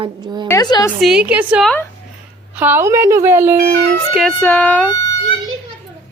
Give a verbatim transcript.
कैसा सी कैसा हाउ मैनुवेल्स कैसा